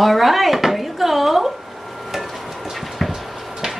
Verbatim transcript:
All right, there you go.